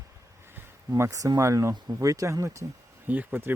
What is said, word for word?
максимально витягнуті, їх потрібно